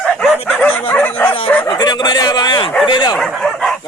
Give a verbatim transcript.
Huwag mo ito, huwag mo ito. Huwag mo ito.